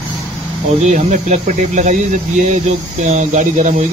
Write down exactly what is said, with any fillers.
और जो हमने प्लग पर टेप लगाई है, जब ये जो गाड़ी गर्म होगी